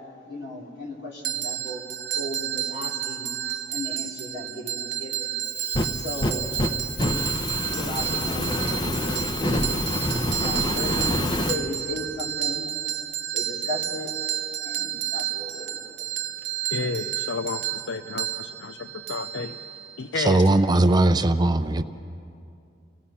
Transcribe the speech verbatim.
you know, and the questions that Golden was asking, and the answers that Gideon was giving. So, about they stated something, they discussed it, and that's what we're doing. Yeah, Shalom, Mister Hey, he Shalom, Azariah, Shalom.